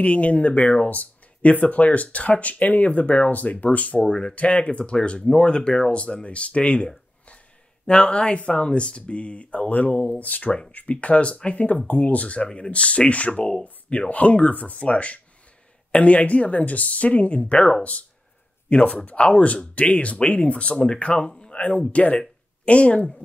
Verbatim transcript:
in the barrels. If the players touch any of the barrels, they burst forward and attack. If the players ignore the barrels, then they stay there. Now, I found this to be a little strange because I think of ghouls as having an insatiable, you know, hunger for flesh. And the idea of them just sitting in barrels, you know, for hours or days waiting for someone to come, I don't get it. And